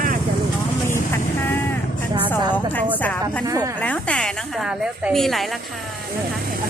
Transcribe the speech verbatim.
จะลูกอ๋อมีพันห้าพันสองพันสามพันหกแล้วแต่นะคะมีหลายราคานะคะ